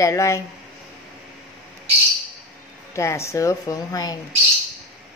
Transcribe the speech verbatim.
Đài Loan, trà sữa Phượng Hoàng,